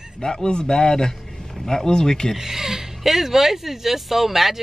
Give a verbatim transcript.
That was bad. That was wicked. His voice is just so magical.